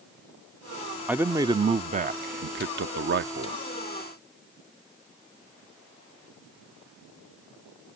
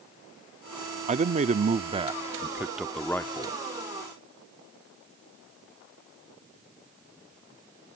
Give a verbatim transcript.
I then made him move back and picked up the rifle.